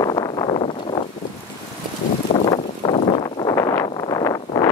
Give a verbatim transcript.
(no speech)